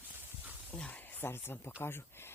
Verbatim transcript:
Зараз вам покажу.